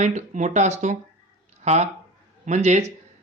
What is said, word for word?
point मोठा असतो हा, म्हणजेच